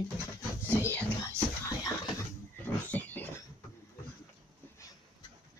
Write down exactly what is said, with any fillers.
See you guys.